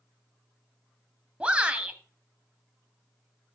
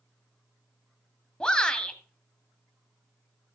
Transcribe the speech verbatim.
Why?